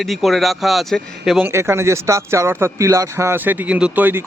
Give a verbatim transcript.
ready করে রাখা আছে এবং এখানে যে স্ট্রাকচার অর্থাৎ পিলার সেটি কিন্তু তৈরি